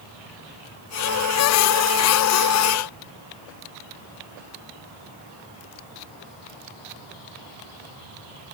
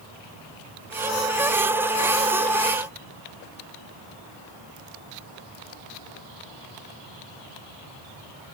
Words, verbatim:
(no speech)